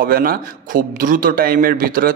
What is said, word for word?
হবে না, খুব দ্রুত টাইমের ভিতরে